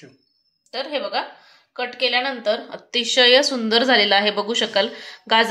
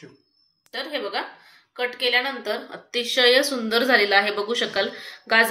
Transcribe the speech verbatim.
तर हे बघा कट केल्यानंतर अतिशय सुंदर झालेला आहे, बघू शकाल. गाजर